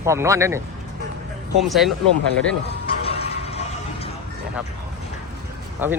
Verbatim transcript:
พร้อมนอนได้นี่ผมใส่ลมหันเราได้นี่นะครับเอาพี่